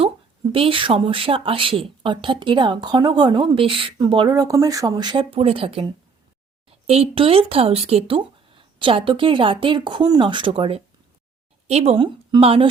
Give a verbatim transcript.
বেশ সমস্যা আসে, অর্থাৎ এরা ঘন ঘন বেশ বড় রকমের সমস্যায় পড়ে থাকেন। এই টুয়েলভথ হাউস কেতু জাতকের রাতের ঘুম নষ্ট করে এবং মানসিক